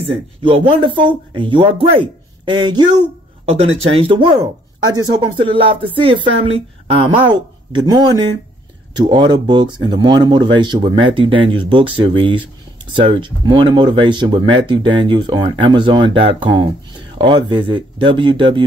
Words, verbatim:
You are wonderful and you are great. And you are going to change the world. I just hope I'm still alive to see it, family. I'm out. Good morning. To order books in the Morning Motivation with Matthew Daniels book series, search Morning Motivation with Matthew Daniels on Amazon dot com or visit w w w